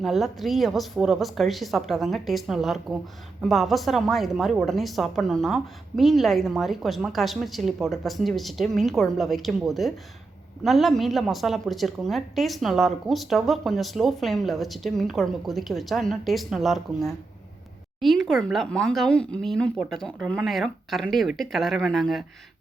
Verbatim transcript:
நல்லா three hours four hours கழித்து சாப்பிட்டாதாங்க taste நல்லாயிருக்கும். நம்ம அவசரமாக இது மாதிரி உடனே சாப்பிட்ணுன்னா மீனில் இது மாதிரி கொஞ்சமாக காஷ்மீர் சில்லி பவுடர் பசைஞ்சு வச்சுட்டு மீன் குழம்புல வைக்கும்போது நல்லா மீனில் மசாலா பிடிச்சிருக்குங்க. டேஸ்ட் நல்லாயிருக்கும். ஸ்டவ்வை கொஞ்சம் ஸ்லோ ஃப்ளேமில் வச்சுட்டு மீன் குழம்பு கொதிக்க வச்சா இன்னும் டேஸ்ட் நல்லாயிருக்குங்க. மீன் குழம்புல மாங்காவும் மீனும் போட்டதும் ரொம்ப நேரம் கரண்டியை விட்டு கிளற வேணாங்க.